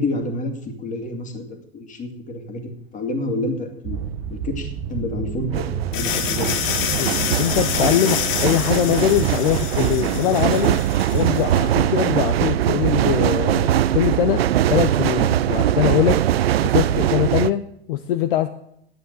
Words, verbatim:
بيجي على بالك في الكليه مثلا انت بتكون شيف وكده الحاجات دي بتتعلمها ولا انت ال- الكيتشن بتاع الفود بتتعلمه في الكليه؟ انت بتتعلم اي حاجه نظري بتتعلمها في الكليه، انما العملي يبدا كده بيبقى عليك كل كل سنه ثلاث سنين، يعني سنه اولى وصيف سنه ثانيه والصيف بتاع